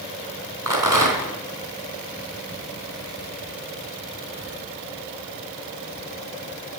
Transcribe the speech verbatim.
(no speech)